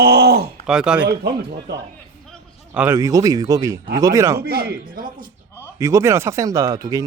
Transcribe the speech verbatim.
어. 까비 까비. 아, 방금 좋았다. 아 그래 위고비 위고비 위고비랑 아, 내가 맞고 싶다. 위고비랑 삭센다 두 개 있네.